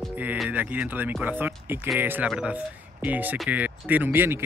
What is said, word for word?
eh, de aquí dentro de mi corazón y que es la verdad. Y sé que tiene un bien y que